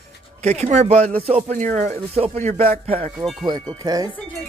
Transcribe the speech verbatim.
Okay, come here, bud. Let's open your let's open your backpack real quick, okay?